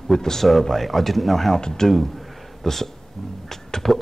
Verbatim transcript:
with the survey. I didn't know how to do the, to put